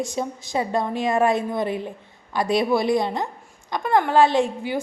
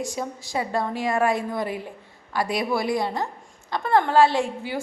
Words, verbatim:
ഏകദേശം shut down ചെയ്യാറായി എന്ന് പറയില്ലേ, അതേപോലെയാണ്. അപ്പോൾ നമ്മൾ ആ ലേക്ക് വ്യൂ